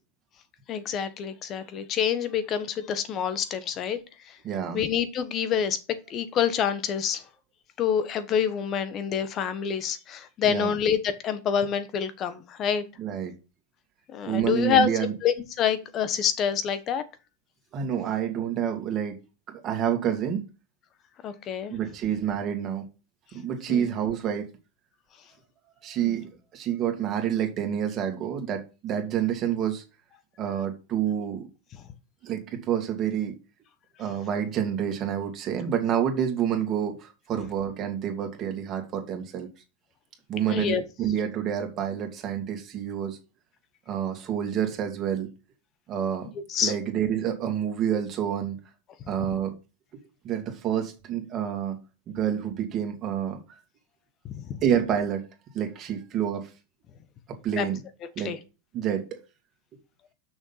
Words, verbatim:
Exactly, exactly. Change becomes with the small steps, right? Yeah. We need to give a respect equal chances to every woman in their families. Then Yeah. only that empowerment will come, right? Right. Uh, do Women you in have India. siblings like uh, sisters like that? Uh, no, I don't have like I have a cousin, Okay. but she's married now. But she's Mm. housewife. She she got married like ten years ago. That that generation was uh too, like it was a very uh, white generation, I would say. But nowadays women go for work and they work really hard for themselves. Women in Yes. India today are pilots, scientists, C E Os, uh, soldiers as well. Uh, Yes. like there is a, a movie also on uh, where the first uh, girl who became uh, air pilot, like she flew off a plane, like Absolutely. jet.